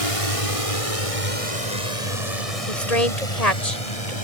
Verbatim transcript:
Restraint to catch.